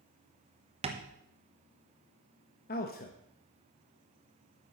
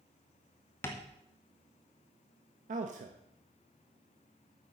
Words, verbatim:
alto.